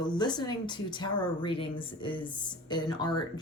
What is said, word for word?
Listening to tarot readings is an art